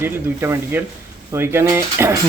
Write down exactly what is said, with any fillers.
দুইটা মেডিকেল। তো এখানে